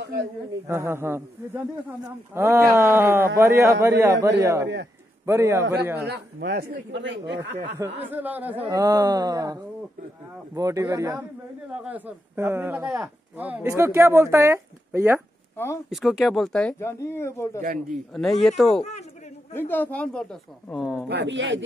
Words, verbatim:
हाँ बढ़िया बढ़िया बढ़िया बढ़िया बढ़िया मस्त ओके हाँ बहुत ही बढ़िया। इसको क्या बोलता है भैया? इसको क्या बोलता है? नहीं ये तो